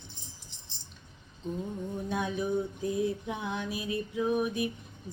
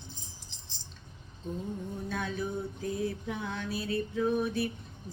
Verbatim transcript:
কোন আলোতে প্রাণের প্রদীপ